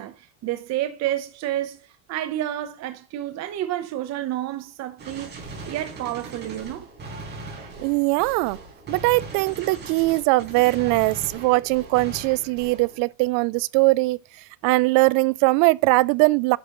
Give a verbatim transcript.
They shape tastes, ideas, attitudes, and even social norms subtly yet powerfully, you know. Yeah, but I think the key is awareness, watching consciously, reflecting on the story, and learning from it rather than